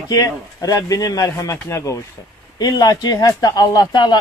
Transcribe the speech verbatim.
ki, Rəbbinin mərhəmətinə qovuşsun. İlla ki, hətta Allah Teala